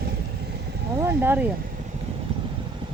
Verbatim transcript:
അതുകൊണ്ടറിയാം.